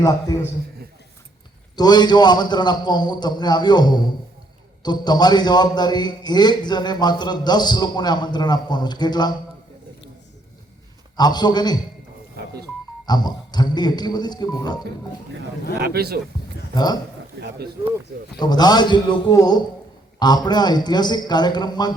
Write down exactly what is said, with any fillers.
લાગતી હશે તોય જો આમંત્રણ આપવા હું તમને આવ્યો હોઉં તો તમારી જવાબદારી એક જણે માત્ર દસ લોકોને આમંત્રણ આપવાનું છે. કેટલા આપશો કે નહીં? આમાં ઠંડી એટલી બધી જ કે બોલાતી આપીશું. હા, તો બધા જ લોકો આપણે આ ઐતિહાસિક કાર્યક્રમમાં